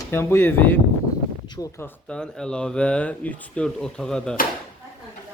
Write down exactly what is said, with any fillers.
Yəni bu evi iki otaqdan əlavə üç dörd otağa da